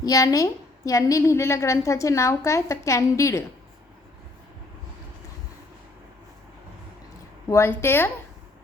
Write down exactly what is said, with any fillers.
याने यांनी लिहिलेल्या ग्रंथाचे नाव काय तर कॅन्डिड. व्हॉल्टेअर